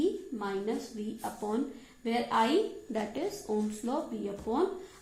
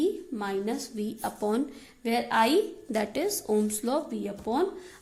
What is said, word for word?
minus V upon where I, that is Ohm's law, P upon